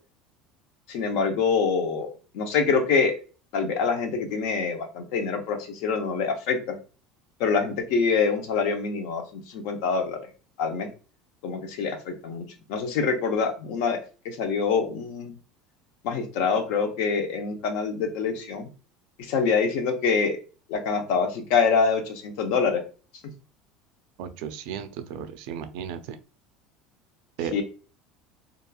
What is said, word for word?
Sin embargo, no sé, creo que tal vez a la gente que tiene bastante dinero, por así decirlo, no le afecta, pero la gente que vive de un salario mínimo de doscientos cincuenta dólares al mes, como que sí le afecta mucho. No sé si recuerda una vez que salió un magistrado, creo que en un canal de televisión, y salía diciendo que la canasta básica era de ochocientos dólares. ochocientos dólares, imagínate. Sí.